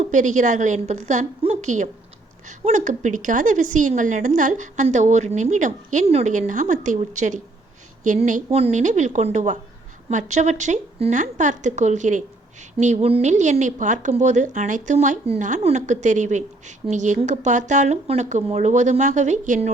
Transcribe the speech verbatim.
பெறுகிறார்கள் என்பதுதான் முக்கியம். உனக்கு பிடிக்காத விஷயங்கள் நடந்தால் அந்த ஒரு நிமிடம் என்னுடைய நாமத்தை உச்சரி. என்னை உன் நினைவில் கொண்டு வா. மற்றவற்றை நான் பார்த்து கொள்கிறேன். நீ உன்னில் என்னை பார்க்கும்போது அனைத்துமாய் நான் உனக்கு தெரிவேன். நீ எங்கு பார்த்தாலும் உனக்கு முழுவதுமாகவே என்னுடைய